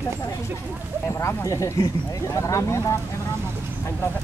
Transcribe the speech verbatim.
Kayak ramah. Kayak ramah. Kayak ramah.